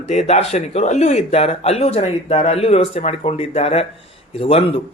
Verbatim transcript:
ದಾರ್ಶನಿಕರು ಅಲ್ಲಿಯೂ ಇದ್ದಾರೆ, ಅಲ್ಲಿಯೂ ಜನ ಇದ್ದಾರೆ, ಅಲ್ಲಿಯೂ ವ್ಯವಸ್ಥೆ ಮಾಡಿಕೊಂಡಿದ್ದಾರೆ. ಇದು ಒಂದು.